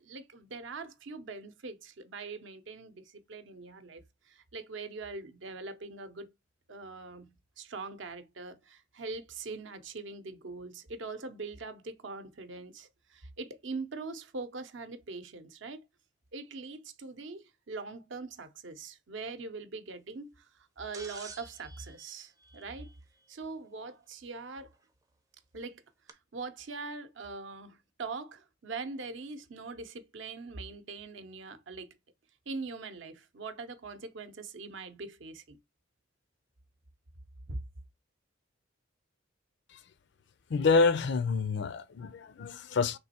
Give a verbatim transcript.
Like there are few benefits by maintaining discipline in your life, like where you are developing a good uh, strong character, helps in achieving the goals. It also build up the confidence, it improves focus and the patience, right? It leads to the long term success where you will be getting a lot of success, right? So what's your, like, what's your uh, talk when there is no discipline maintained in your, like, in human life, what are the consequences you might be facing? There, um,